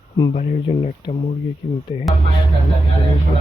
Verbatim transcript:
বাড়ির জন্য একটা মুরগি কিনতে